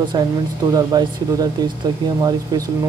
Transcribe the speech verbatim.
assignments दो हज़ार बाईस से दो हज़ार तेईस तक ही हमारी स्पेशल